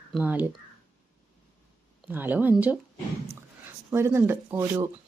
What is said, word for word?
നാല് നാലോ അഞ്ചോ വരുന്നുണ്ട് ഓരോ